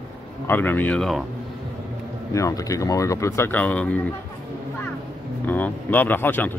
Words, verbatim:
Armia mi nie dała. Nie mam takiego małego plecaka. No, dobra, chodź Antuś.